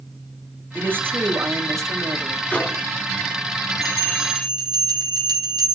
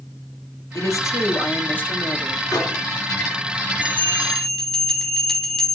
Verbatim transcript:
It is true I am Mister Milburn.